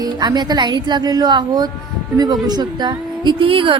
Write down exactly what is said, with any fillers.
आम्ही आता लाईनीत लागलेलो आहोत, तुम्ही बघू शकता. इथेही गर्दी